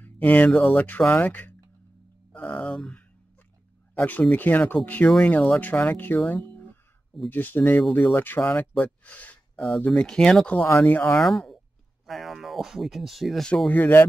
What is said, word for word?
and electronic, um, actually mechanical queuing and electronic queuing. We just enabled the electronic, but uh, the mechanical on the arm, I don't know if we can see this over here, that